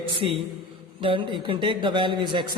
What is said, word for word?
xc, then you can take the value is x